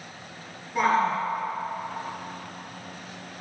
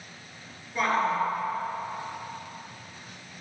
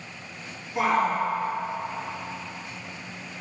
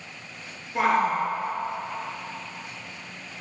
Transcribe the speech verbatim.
Wow.